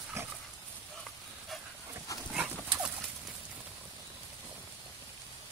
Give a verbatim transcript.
(no speech)